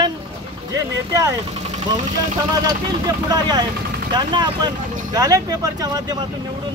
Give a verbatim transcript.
जे नेते आहेत, बहुजन समाजातील जे पुढारी आहेत, त्यांना आपण बॅलेट पेपरच्या माध्यमातून निवडून